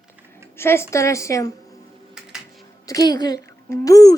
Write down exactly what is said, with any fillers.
шесть сім. Такий буст.